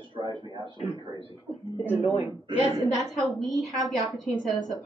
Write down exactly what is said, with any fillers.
It drives me absolutely crazy. It's annoying. Yes, and that's how we have the opportunity to set us up